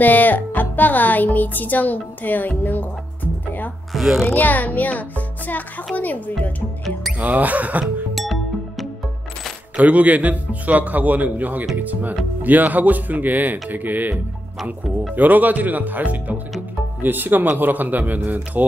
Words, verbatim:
네, 아빠가 이미 지정되어 있는 것 같은데요. 왜냐하면 수학 학원을 물려준대요. 아, 결국에는 수학 학원을 운영하게 되겠지만 리아 하고 싶은 게 되게 많고 여러 가지를 난 다 할 수 있다고 생각해. 이게 시간만 허락한다면은 더